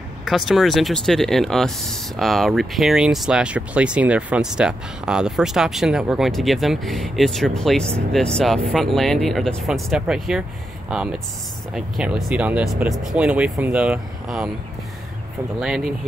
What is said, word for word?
Customer is interested in us uh, repairing slash replacing their front step. Uh, the first option that we're going to give them is to replace this uh, front landing, or this front step right here. Um, it's, I can't really see it on this, but it's pulling away from the, um, from the landing here.